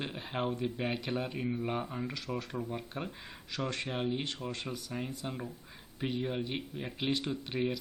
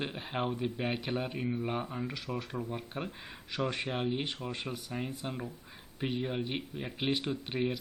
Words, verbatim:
have the bachelor in law and social worker, sociology, social science and physiology, at least three years